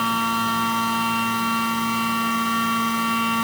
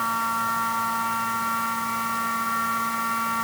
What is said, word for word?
(no speech)